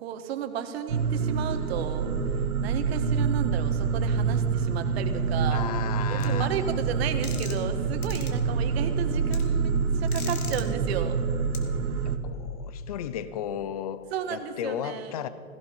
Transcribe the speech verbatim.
こうその場所に行ってしまうと、何かしらなんだろう、そこで話してしまったりとか、別に悪いことじゃないんですけど、すごいなんかもう意外と時間めっちゃかかっちゃうんですよ。こう一人でこうそうなんですよね。やって終わったら